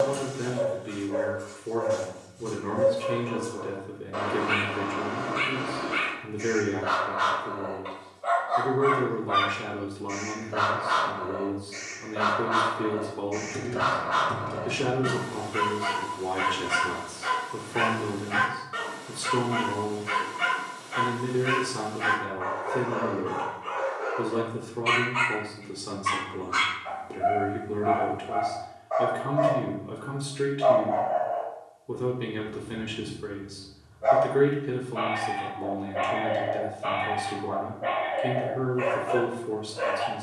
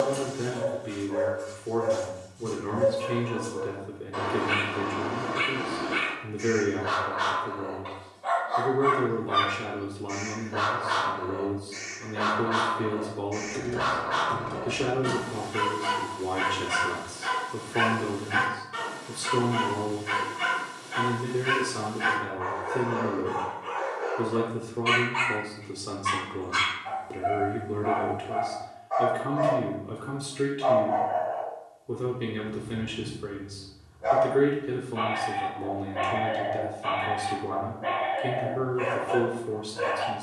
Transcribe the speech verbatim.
What would then be for him? What enormous changes the death of any given individual introduce in the very aspect of the world. Everywhere there were long shadows lying on the hills, on the roads, on the enclosed fields of olive trees, the shadows of poplars, of wide chestnuts, of farm buildings, of stone walls, and in midair the sound of a bell, thin and alert, was like the throbbing pulse of the sunset glow. To her he blurted out to us, "I've come to you, I've come straight to you," without being able to finish his phrase. But the great pitifulness of that lonely and tormented death in Costaguana came to her with the full force of its